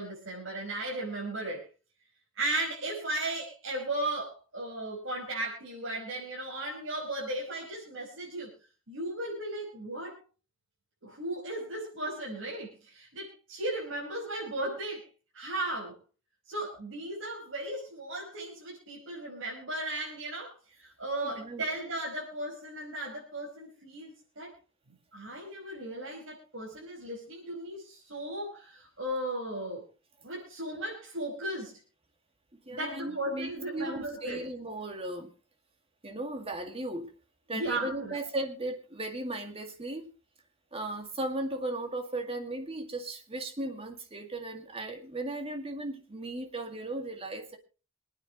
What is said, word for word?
December, and I remember it. And if I ever uh, contact you, and then, you know, on your birthday, if I just message you, you will be like, what? Who is this person, right? That she remembers my birthday. How? So these are very small things which people remember, and, you know, uh, tell the other person, and the other person feels that I never realized that person is listening to me so uh, with so much focused Yeah, that the and it audience makes you remembers it. feel more, uh, you know, valued. That even Yeah, if I said it very mindlessly, uh, someone took a note of it and maybe just wished me months later, and I, when I didn't even meet or you know realize that